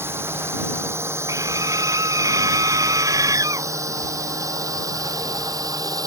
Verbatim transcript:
(no speech)